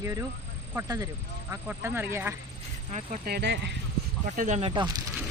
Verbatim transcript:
ഒരു കൊട്ട തരും. ആ കൊട്ട നിറയെ ആ കൊട്ടയുടെ കൊട്ട ഇതാണ് കേട്ടോ.